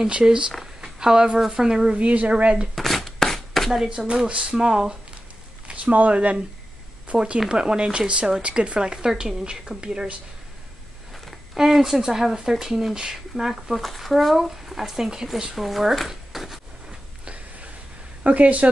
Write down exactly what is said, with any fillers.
inches. However, from the reviews I read that it's a little small, smaller than fourteen point one inches, so it's good for like thirteen inch computers. And since I have a thirteen inch MacBook Pro, I think this will work. Okay, so